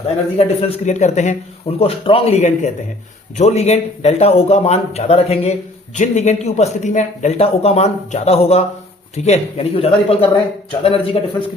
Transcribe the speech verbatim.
Energy का difference create करते हैं उनको स्ट्रॉन्ग लिगेंड कहते हैं। जो लिगेंड डेल्टा ओ का मान ज्यादा रखेंगे, जिन लिगेंड की उपस्थिति में डेल्टा ओ का मान ज्यादा होगा, ठीक है, यानी कि वो ज्यादा रिपल कर रहे हैं, ज्यादा एनर्जी का डिफरेंस